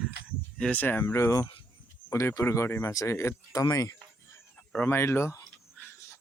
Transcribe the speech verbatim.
यो चाहिँ हाम्रो उदयपुर गढीमा चाहिँ एकदमै रमाइलो